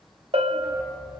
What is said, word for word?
(no speech)